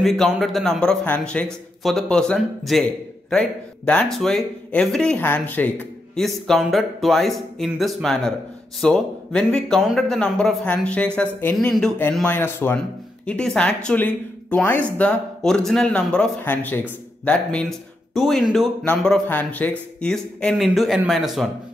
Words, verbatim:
We counted the number of handshakes for the person J, right? That's why every handshake is counted twice in this manner. So when we counted the number of handshakes as n into n minus one, it is actually twice the original number of handshakes. That means two into number of handshakes is n into n minus one.